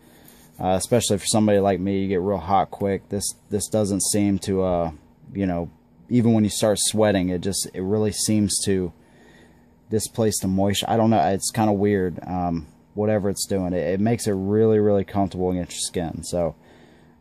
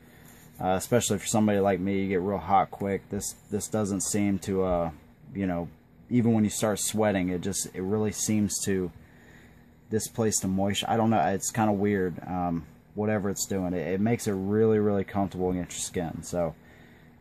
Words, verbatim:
uh, especially for somebody like me. You get real hot quick. This this doesn't seem to, uh, you know, even when you start sweating, it just it really seems to displace the moisture. I don't know. It's kind of weird. Um, whatever it's doing, it, it makes it really really comfortable against your skin. So